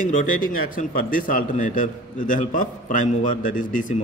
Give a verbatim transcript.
Rotating action for this alternator with the help of prime mover, that is D C motor.